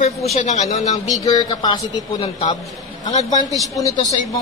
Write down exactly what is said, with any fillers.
po siya ng ano ng bigger capacity po ng tub. Ang advantage po nito sa ibang